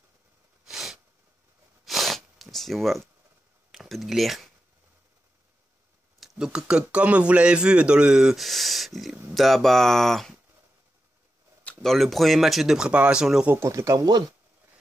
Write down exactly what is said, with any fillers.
Ici on voit un peu de glaire. Donc comme vous l'avez vu dans le dans, bah, dans le premier match de préparation à l'Euro contre le Cameroun,